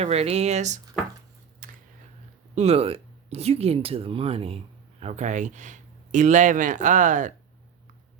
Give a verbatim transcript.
whatever it is. Look, you getting to the money, okay? eleven, uh,